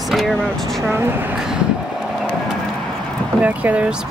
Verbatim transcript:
Air mount trunk. Back here there's